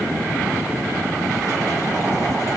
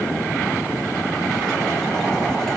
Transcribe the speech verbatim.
(no speech)